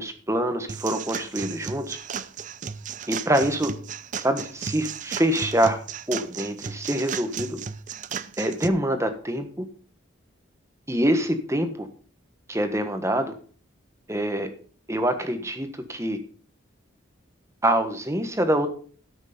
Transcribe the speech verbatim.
planos que foram construídos juntos. E para isso, sabe, se fechar por dentro e ser resolvido é, demanda tempo. E esse tempo que é demandado, é, eu acredito que a ausência da